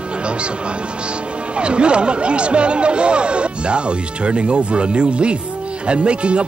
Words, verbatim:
No survivors. You're the luckiest man in the world. Now he's turning over a new leaf and making up